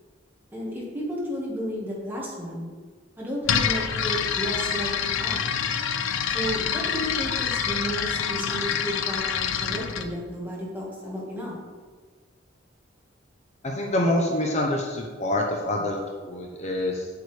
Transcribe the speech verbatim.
And if people truly believe that last one, adulthood might feel less like a trap. So, what do you think is the most misunderstood part of adulthood that nobody talks about enough? I think the most misunderstood part of adulthood is